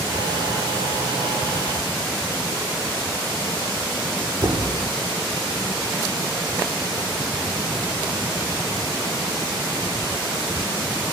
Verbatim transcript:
(no speech)